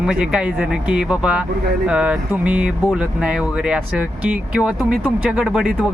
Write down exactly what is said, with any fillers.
म्हणजे काही जण की बाबा तुम्ही बोलत नाही वगैरे असं की किंवा तुम्ही तुमच्या गडबडीत